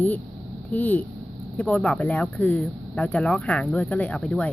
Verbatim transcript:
ที่ที่โบนบอกไปแล้วคือเราจะลอกหางด้วยก็เลยเอาไปด้วย